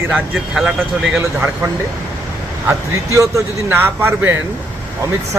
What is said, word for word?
রাজ্যের খেলাটা চলে গেল ঝাড়খণ্ডে। আর তৃতীয়ত যদি না পারবেন অমিত শাহ